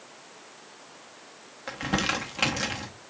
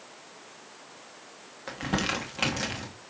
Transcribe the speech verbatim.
(no speech)